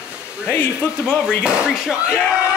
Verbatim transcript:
Hey, you flipped him over. You get a free shot. Yeah!